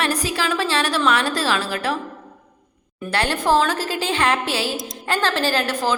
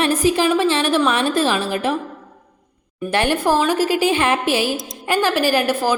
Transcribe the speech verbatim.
മനസ്സിൽ കാണുമ്പോൾ ഞാനത് മാനത്ത് കാണും കേട്ടോ. എന്തായാലും ഫോണൊക്കെ കിട്ടി ഹാപ്പിയായി. എന്നാൽ പിന്നെ രണ്ട് ഫോട്ടോ